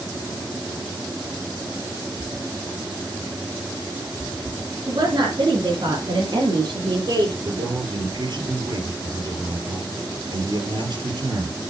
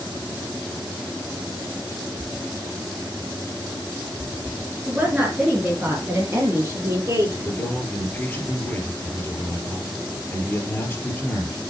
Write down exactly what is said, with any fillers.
He was not fitting, they thought, that an enemy should be engaged. The dog made peace with his wings and we announced return.